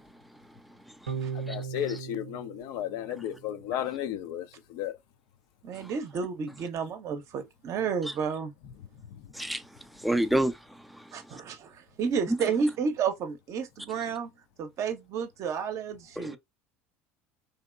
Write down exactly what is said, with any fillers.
I gotta say it, she remember now. Like, damn, that bitch fucking a lot of niggas, but she forgot. Man, this dude be getting on my motherfucking nerves, bro. What he do? He just stay, he he go from Instagram to Facebook to all that other shit.